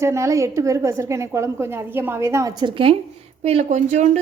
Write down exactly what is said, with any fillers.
அதனால் எட்டு பேருக்கு வச்சுருக்கேன். எனக்கு குழம்பு கொஞ்சம் அதிகமாகவே தான் வச்சுருக்கேன். இப்போ இதில் கொஞ்சோண்டு